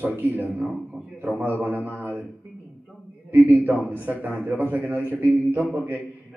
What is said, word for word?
al killer, ¿no? Traumado con la madre. Peeping Tom, exactamente. Lo que pasa es que no dije Peeping Tom porque